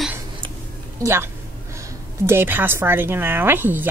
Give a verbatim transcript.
yeah, the day past Friday, you know, yeah.